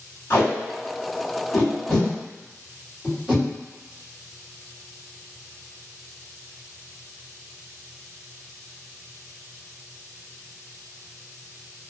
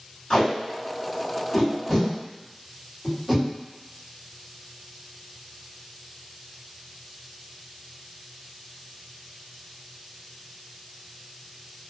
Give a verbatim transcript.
(no speech)